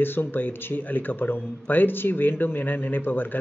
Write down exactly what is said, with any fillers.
பேசும் பயிற்சி அளிக்கப்படும். பயிற்சி வேண்டும் என நினைப்பவர்கள்